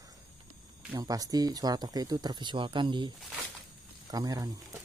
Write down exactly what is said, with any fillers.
Yang pasti suara toke itu tervisualkan di kamera nih.